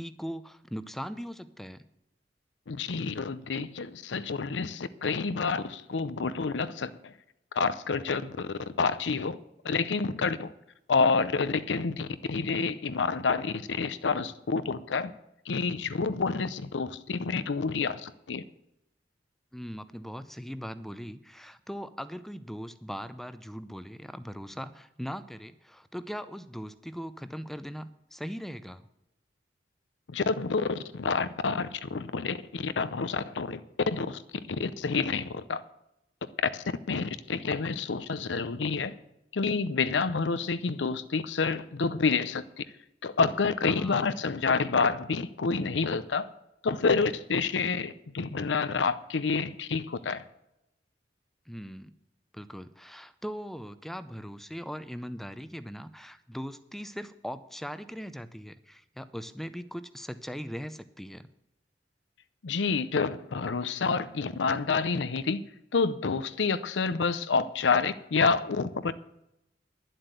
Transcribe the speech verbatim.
को नुकसान भी हो सकता है? जी, तो देखिए सच बोलने से कई बार उसको बुरा तो लग सकता है, खासकर जब बाची हो, लेकिन कड़ी हो। और लेकिन धीरे-धीरे ईमानदारी से रिश्ता मजबूत होता है कि झूठ बोलने से दोस्ती में दूरी आ सकती है। हुँ, आपने बहुत सही बात बोली। तो अगर कोई दोस्त बार-बार झूठ बोले या भरोसा ना करे, तो क्या उस दोस्ती को ख़त्म कर देना सही रहेगा? जब दोस्त बार-बार झूठ बोले या भरोसा तोड़े, ये दोस्ती के लिए सही नहीं होता। तो ऐसे में रिश्ते के बारे में सोचना ज़रूरी है, क्योंकि बिना भरोसे की दोस्ती अक्सर दुःख भी दे सकती है। तो अगर कई बार समझाने के बाद भी कोई नहीं बदलता, तो फिर रिश्ते से दूर बनाना आपके लिए ठीक होता है। हुँ, बिल्कुल। तो क्या भरोसे और ईमानदारी के बिना दोस्ती सिर्फ़ औपचारिक रह जाती है या उसमें भी कुछ सच्चाई रह सकती है? जी, जब भरोसा और ईमानदारी नहीं थी, तो दोस्ती अक्सर बस औपचारिक या ऊपर